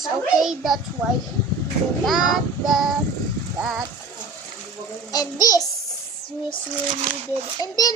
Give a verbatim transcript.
Okay, that's why that, that, that, and this we needed, and then